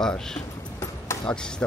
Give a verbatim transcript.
var. Taksiste